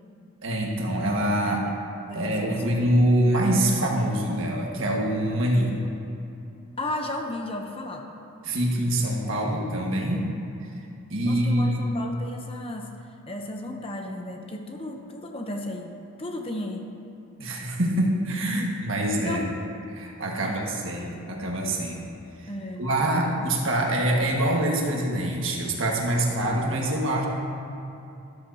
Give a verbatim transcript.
É, então, ela é, eu fui no mais famoso dela, que é o Mani. Ah, já ouvi, já ouvi falar. Fica em São Paulo também. Nossa, quem mora em São Paulo E tem essas, essas vantagens, né? Porque tudo, tudo acontece aí. Tudo tem aí. mas Não, é, acaba sendo, acaba sendo. é, Lá os pra, é, é igual o ex-presidente, os pratos mais caros, mas eu acho